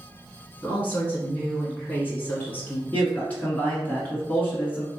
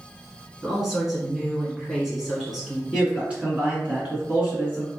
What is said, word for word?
all sorts of new and crazy social schemes. You've got to combine that with Bolshevism.